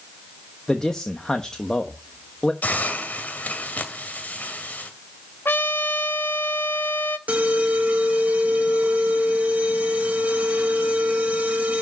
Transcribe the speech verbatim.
The Dyson hunched low. Flip.